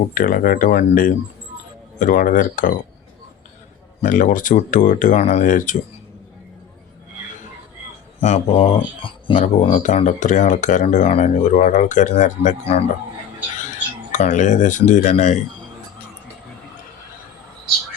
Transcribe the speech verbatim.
കുട്ടികളൊക്കെ ആയിട്ട് വണ്ടിയും ഒരുപാട് തിരക്കാവും. മെല്ലെ കുറച്ച് വിട്ടു പോയിട്ട് കാണാമെന്ന് വിചാരിച്ചു. അപ്പോൾ അങ്ങനെ പോകുന്നതാണ്ട് അത്രയും ആൾക്കാരുണ്ട് കാണാൻ. ഒരുപാട് ആൾക്കാർ നേരം നിൽക്കുന്നുണ്ടോ. കളി ഏകദേശം തീരാനായി.